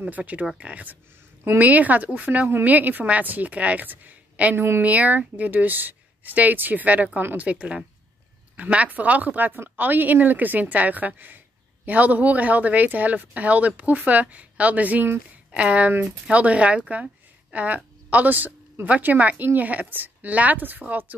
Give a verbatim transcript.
met wat je doorkrijgt. Hoe meer je gaat oefenen, hoe meer informatie je krijgt. En hoe meer je dus steeds je verder kan ontwikkelen. Maak vooral gebruik van al je innerlijke zintuigen. Je helder horen, helder weten, helder proeven, helder zien, um, helder ruiken. Uh, alles wat je maar in je hebt, laat het vooral toe.